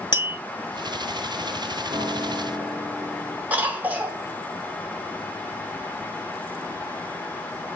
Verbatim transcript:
(no speech)